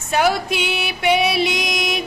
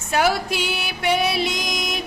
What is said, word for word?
સૌથી પહેલી